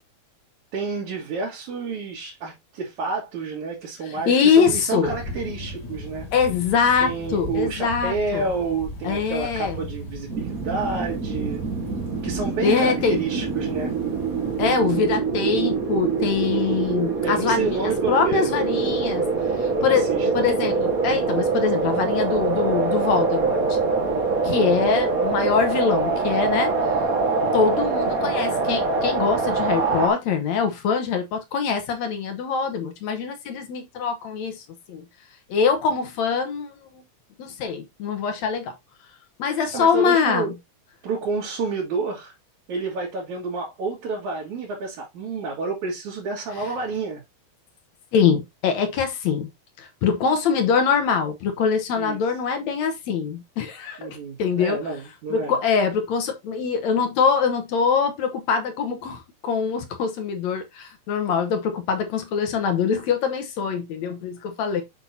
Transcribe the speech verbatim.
Tem diversos artefatos, né, que são mágicos e são, são característicos, né? Exato, tem o exato. chapéu, tem é. aquela capa de invisibilidade, que são bem é, característicos, tem, né? É, o vira-tempo, tem as varinhas, as próprias varinhas. Por, por exemplo, é, então, mas por exemplo, a varinha do, do, do Voldemort, que é o maior vilão, que é, né, todo mundo conhece, quem, quem gosta de Harry Potter, né, o fã de Harry Potter, conhece a varinha do Voldemort. Imagina se eles me trocam isso, assim. Eu, como fã, não sei, não vou achar legal. Mas é só uma... Pro, pro consumidor, ele vai estar tá vendo uma outra varinha e vai pensar, hum, agora eu preciso dessa nova varinha. Sim, é, é que assim, pro consumidor normal, pro colecionador isso. não é bem assim. Entendeu? É, não, não pro, é. É, pro consum... eu, não tô, eu não tô preocupada como, com os consumidores normal, eu tô preocupada com os colecionadores, que eu também sou, entendeu? Por isso que eu falei.